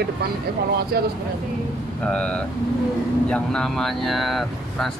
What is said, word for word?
Depan evaluasi atau sebenarnya? Uh, yang namanya trans